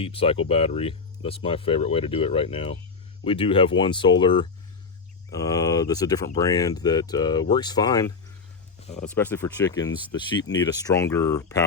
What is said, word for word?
Deep cycle battery. That's my favorite way to do it right now. We do have one solar uh, that's a different brand that uh, works fine, uh, especially for chickens. The sheep need a stronger power.